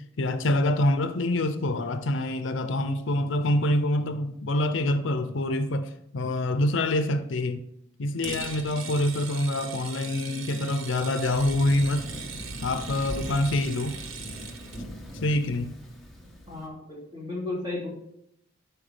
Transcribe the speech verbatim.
फिर अच्छा लगा तो हम रख लेंगे उसको, और अच्छा नहीं लगा तो हम उसको मतलब कंपनी को मतलब बोला के घर पर उसको रिफर दूसरा ले सकते हैं। इसलिए यार मैं तो आपको रेफर करूंगा, आप ऑनलाइन के तरफ ज़्यादा जाओ ही मत, आप अ, दुकान से ही लो। सही कि नहीं? हाँ बिल्कुल बिल्कुल सही।